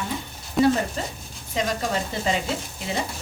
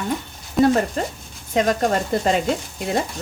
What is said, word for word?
உளுந்தம்பருப்பு செவக்க வறுத்த பிறகு இதில்